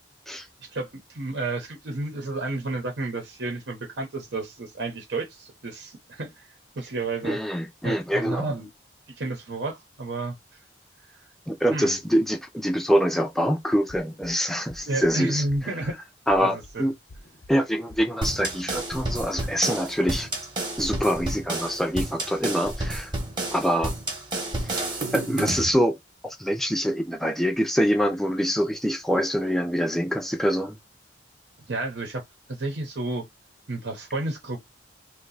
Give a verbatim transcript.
Ich glaube, äh, es gibt, es ist eine von den Sachen, dass hier nicht mehr bekannt ist, dass es eigentlich Deutsch ist. Lustigerweise. Mm, mm, ja, genau. Ich kenne das Wort, aber. Ja, das, die, die Betonung ist ja auch Baumkuchen. Das ist, das ist ja sehr süß. Aber ja, wegen, wegen Nostalgiefaktor und so, also Essen natürlich super riesiger Nostalgiefaktor immer. Aber das ist so auf menschlicher Ebene bei dir. Gibt es da jemanden, wo du dich so richtig freust, wenn du die dann wieder sehen kannst, die Person? Ja, also ich habe tatsächlich so ein paar Freundesgruppen